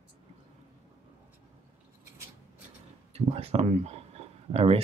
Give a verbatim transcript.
Do my thumb a rest.